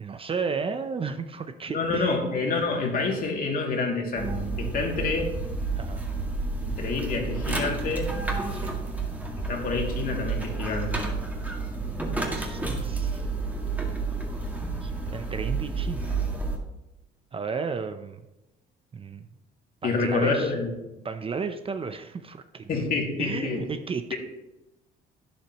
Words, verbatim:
No sé, ¿eh? Porque... No, no, no, eh, no, no, el país eh, no es grande, o sea, está entre, entre India, que es gigante, está por ahí China también, que es gigante. Entre India y China. A ver... Y recordar... Bangladesh tal vez, porque...